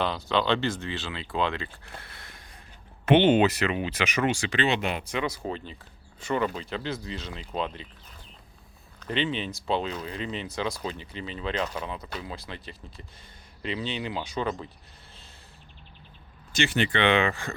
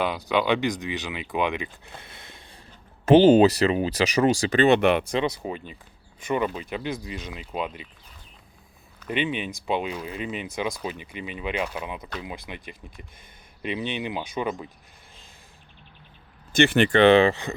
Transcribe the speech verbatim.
обездвижений квадрик. Полуосі рвуться, шруси, привода, це розходник. Що робити? Обездвижений квадрик. Ремень спалили, ремень це розходник, ремень варіатора на такій мощній техніці. Ремней нема, що робити? Техніка